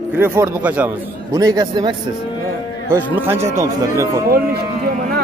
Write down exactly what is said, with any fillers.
Greyford bu qachamiz? Buni egasi demaksiz? Xo'sh, buni qancha aytmoqchisiz Greyford?